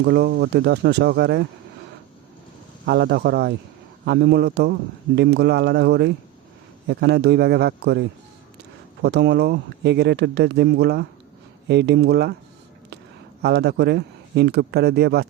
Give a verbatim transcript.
গুলো অতি যত্ন সহকারে আলাদা করা হয়। আমি মূলত ডিমগুলো আলাদা করি এখানে দুই ভাগে ভাগ করি। প্রথম হলো এ গ্রেডের ডিমগুলা, এই ডিমগুলা আলাদা করে ইনকিউবেটরে দিয়ে বাচ্চা